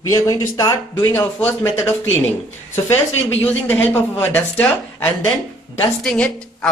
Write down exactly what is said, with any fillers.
We are going to start doing our first method of cleaning. So first we will be using the help of our duster and then dusting it out.